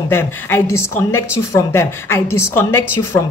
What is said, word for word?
them. I disconnect you from them. I disconnect you from